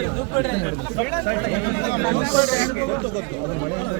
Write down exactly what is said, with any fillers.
ಗೊತ್ತು ಗೊತ್ತು